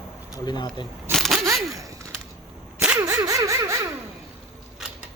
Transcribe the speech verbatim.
Uli natin.